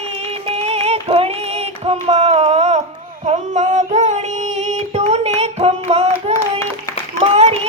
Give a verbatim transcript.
ઘણી ખમ્મા ખમ્મા ઘણી તું ને ખમ્મા ઘણી મારી